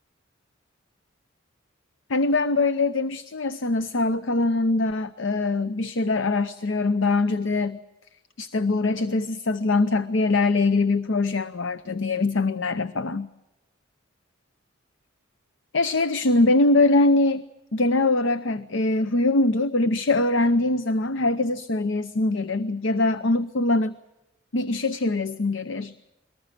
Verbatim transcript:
Hani ben böyle demiştim ya sana sağlık alanında e, bir şeyler araştırıyorum. Daha önce de işte bu reçetesiz satılan takviyelerle ilgili bir projem vardı diye vitaminlerle falan. Ya şey düşündüm benim böyle hani genel olarak e, huyumdur. Böyle bir şey öğrendiğim zaman herkese söyleyesim gelir ya da onu kullanıp bir işe çeviresim gelir.